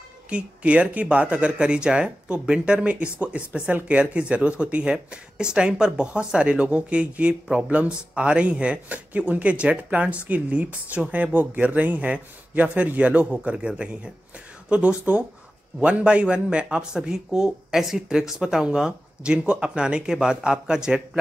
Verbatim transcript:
की केयर की बात अगर करी जाए तो विंटर में इसको स्पेशल केयर की ज़रूरत होती है। इस टाइम पर बहुत सारे लोगों के ये प्रॉब्लम्स आ रही हैं कि उनके जेट प्लांट्स की लीव्स जो हैं वो गिर रही हैं या फिर येलो होकर गिर रही हैं। तो दोस्तों वन बाय वन मैं आप सभी को ऐसी ट्रिक्स बताऊंगा जिनको अपनाने के बाद आपका जेट